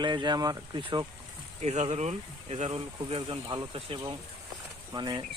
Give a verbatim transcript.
যে আমার কৃষক এজাজুল এজাজুল খুবই একজন ভালো চাষি এবং মানে